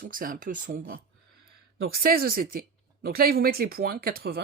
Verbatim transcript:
Donc c'est un peu sombre. Donc seize, c'était. Donc là, ils vous mettent les points, quatre-vingts.